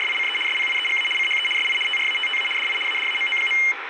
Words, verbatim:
(no speech)